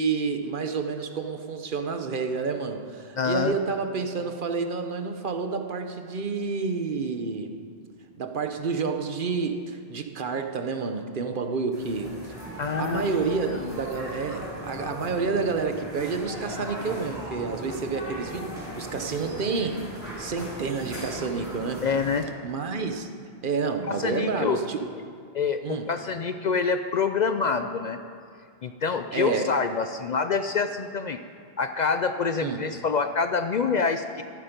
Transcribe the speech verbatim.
e mais ou menos como funcionam as regras, né, mano? Ah. E aí eu tava pensando, falei, não, nós não falou da parte de... da parte dos jogos de, de carta, né, mano? Que tem um bagulho que... Ah. A maioria da galera... A, a maioria da galera que perde é nos caça-níquel mesmo, porque às vezes você vê aqueles vídeos, os cassinos tem centenas de caça-níquel, né? É, né? Mas, é, não, caça-níquel, é tipo, é, hum. o caça-níquel, ele é programado, né? Então, que é. eu saiba, assim, lá deve ser assim também. A cada, por exemplo, hum. você falou, a cada mil reais que